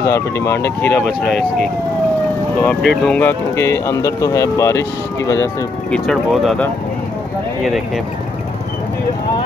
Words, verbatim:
हज़ार रुपये डिमांड है, खीरा बच रहा है इसकी। तो अपडेट दूंगा क्योंकि अंदर तो है, बारिश की वजह से कीचड़ बहुत ज़्यादा। ये देखें